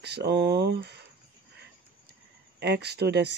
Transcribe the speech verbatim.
of x to the